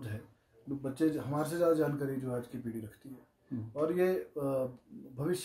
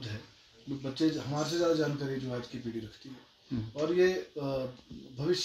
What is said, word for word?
है, बच्चे हमारे से ज़्यादा जानकारी जो आज की पीढ़ी रखती है, और ये भविष्य